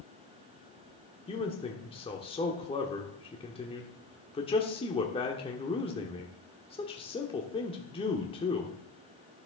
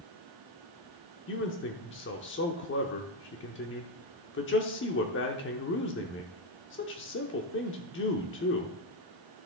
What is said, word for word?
Humans think themselves so clever, she continued, but just see what bad kangaroos they make. Such a simple thing to do, too.